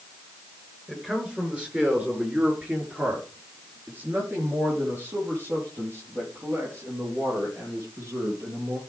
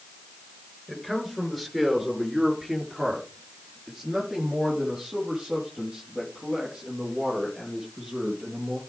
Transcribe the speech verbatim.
It comes from the scales of a European carp. It's nothing more than a silver substance that collects in the water and is preserved in a molten